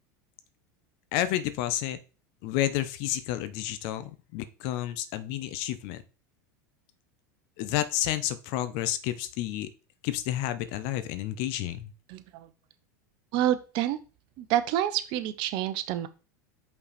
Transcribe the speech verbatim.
Every deposit, whether physical or digital, becomes a mini achievement. That sense of progress keeps the keeps the habit alive and engaging. Well, then deadlines really change the